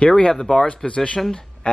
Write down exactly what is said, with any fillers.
Here we have the bars positioned